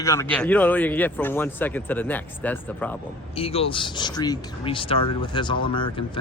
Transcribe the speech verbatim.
you're gonna get. You don't know what you're gonna get from one second to the next. That's the problem. Eagles streak restarted with his All-American